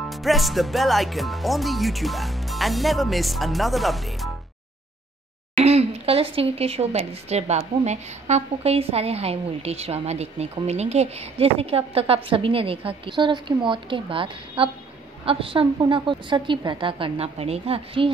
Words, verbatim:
Press the bell icon on the YouTube app and never miss another update. Colors TV के show barrister बाबू में आपको कई सारे high voltage drama देखने को मिलेंगे। जैसे कि अब तक आप सभी ने देखा कि सौरभ की मौत के बाद अब अब संपूर्णा को सती प्रथा करना पड़ेगा। जी